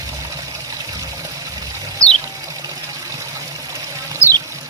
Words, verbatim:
(no speech)